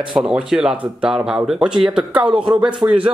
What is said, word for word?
van Otje, laten we het daarop houden. Otje, je hebt een koude grobet voor jezelf.